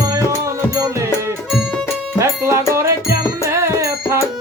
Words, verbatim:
নয়ন জলে একলা ঘরে কেমনে থাকবো।